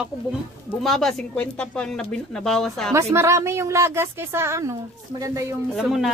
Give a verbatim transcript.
Ako bum bumaba, fifty pang nabawas sa akin. Mas marami yung lagas kaysa ano, mas maganda yung... Alam mo na,